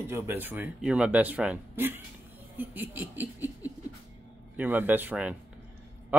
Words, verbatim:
Your best friend. You're my best friend. You're my best friend.